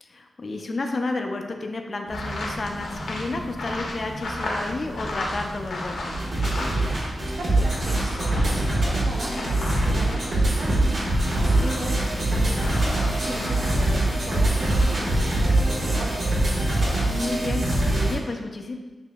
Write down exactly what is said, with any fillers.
Oye, y si una zona del huerto tiene plantas menos sanas, ¿conviene ajustar el pH solo ahí o tratar todo el huerto? Ajusta el pH solo en una temporada para mantener las plantas sanas. También puedes ajustar el pH si el suelo se ve con las nutrientes para que el huerto crezca mejor. Muy bien. Oye, pues muchísimas